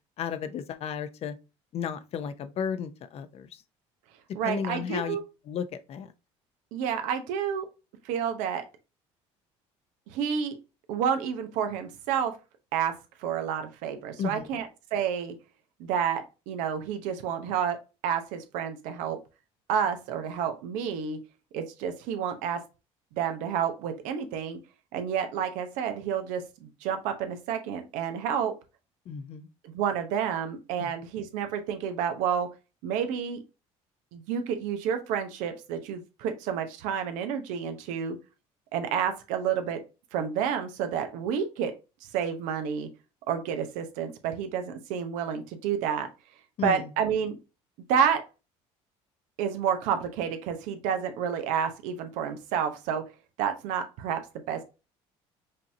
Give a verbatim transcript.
out of a desire to not feel like a burden to others, Right, depending I on how you do look at that. Yeah, I do feel that he won't even for himself ask for a lot of favors, so I Mhm. can't say that, you know, he just won't hel ask his friends to help us or to help me, it's just he won't ask them to help with anything, and yet, like I said, he'll just jump up in a second and help Mhm. one of them, Mm. and he's never thinking about, "Well, maybe you could use your friendships that you've put so much time and energy into and ask a little bit from them so that we could save money or get assistance," but he doesn't seem willing to do that. But, Mm. I mean, that is more complicated 'cause he doesn't really ask even for himself, so that's not perhaps the best